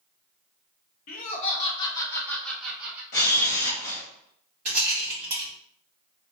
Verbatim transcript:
(no speech)